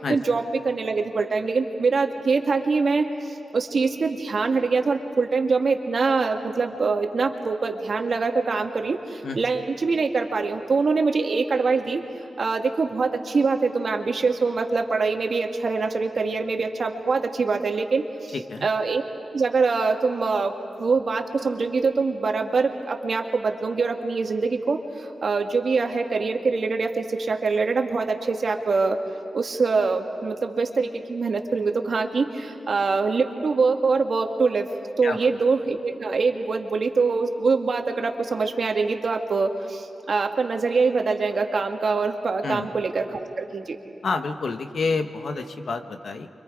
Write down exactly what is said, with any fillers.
हाँ फिर जी। जॉब भी करने लगे थे फुल टाइम, लेकिन मेरा ये था कि मैं उस चीज़ पे ध्यान हट गया था और फुल टाइम जॉब में इतना मतलब अ, इतना फ़ोक ध्यान लगा कर काम कर रही हूँ, हुँ, हुँ। लंच भी नहीं कर पा रही हूँ। तो उन्होंने मुझे एक एडवाइस दी, अ, देखो बहुत अच्छी बात है तुम एम्बिशियस हो, मतलब पढ़ाई में भी अच्छा रहना चाहिए, करियर में भी अच्छा, बहुत अच्छी बात है। लेकिन ठीक है। अ, एक चीज़ अगर अ, तुम अ, वो बात को समझोगी तो तुम बराबर अपने आप को बदलोगी और अपनी ज़िंदगी को अ, जो भी है करियर के रिलेटेड या फिर शिक्षा के रिलेटेड आप बहुत अच्छे से आप अ, उस अ, मतलब इस तरीके की मेहनत करेंगे। तो कहा कि अ, लिव टू वर्क और वर्क टू लिव, तो क्या ये बात दो एक एक बात बोली, तो वो बात अगर आपको समझ में आ जाएँगी तो आप अ, आपका नज़रिया ही बदल जाएगा काम का और प है! काम हुँ। को लेकर ख़ास करके। जी। हाँ, बिल्कुल देखिए बहुत अच्छी बात बताई